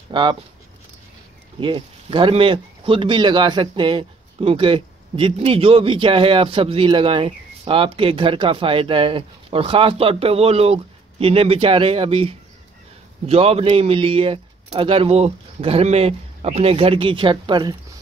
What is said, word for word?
आप ये घर में खुद भी लगा सकते हैं, क्योंकि जितनी जो भी चाहे आप सब्ज़ी लगाएं, आपके घर का फ़ायदा है। और ख़ास तौर पे वो लोग जिन्हें बेचारे अभी जॉब नहीं मिली है, अगर वो घर में अपने घर की छत पर